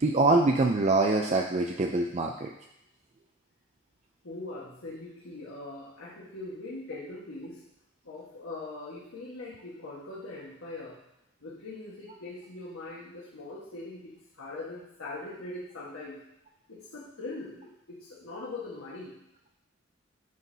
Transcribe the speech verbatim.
We all become lawyers at vegetable markets. Oh, absolutely. Uh, and if you win ten rupees of, uh, you feel like you conquered the empire. Victory music plays in your mind. The small saving hits harder than salary credits sometimes. It's a thrill. It's not about the money.